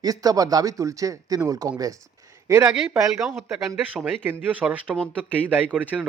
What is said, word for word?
ইস্তফার দাবি তুলছে তৃণমূল কংগ্রেস। এর আগেই পহেলগাঁও হত্যাকাণ্ডের সময় কেন্দ্রীয় স্বরাষ্ট্রমন্ত্রককেই দায়ী করেছিলেন